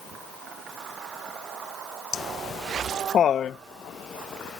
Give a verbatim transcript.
Hi.